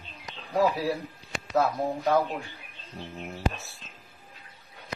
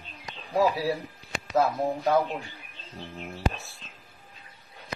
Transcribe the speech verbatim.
มองเห็นสามโมงเช้าคน